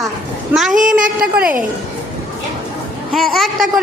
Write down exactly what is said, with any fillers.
মাহিম একটা করে, হ্যাঁ একটা করে।